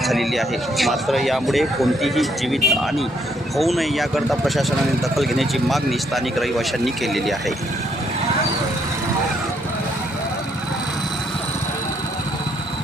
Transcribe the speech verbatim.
झालेली आहे। मात्र यामुळे कोणतीही जीवितहानी होऊ नये याकरता प्रशासनाने दखल घेण्याची मागणी स्थानिक रहिवाशांनी केलेली आहे।